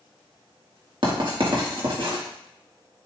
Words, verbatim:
(no speech)